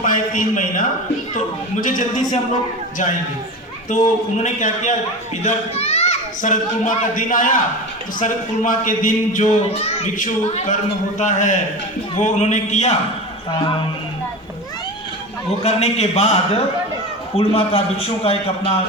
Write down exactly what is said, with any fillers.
पाए तीन महीना तो मुझे जल्दी से हम लोग जाएंगे। तो उन्होंने क्या किया, इधर शरद पूर्णिमा का दिन आया तो शरद पूर्णिमा के दिन जो भिक्षु कर्म होता है वो उन्होंने किया। आ, वो करने के बाद पूर्णिमा का भिक्षुओं का एक अपना